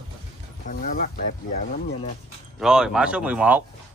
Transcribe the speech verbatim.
Thân nó lắc đẹp dạng lắm nha nè. Rồi mã số mười một.